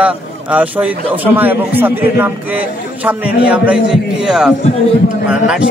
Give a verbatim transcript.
শহীদ Osama এবং সাব্বিরের নামকে সামনে নিয়ে আমরা এই যে একটি নাইট